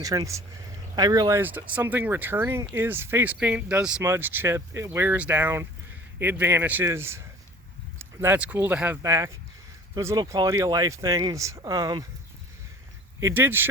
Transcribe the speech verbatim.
entrance, I realized something returning is face paint does smudge, chip, it wears down, it vanishes. That's cool to have back. Those little quality of life things. Um, it did show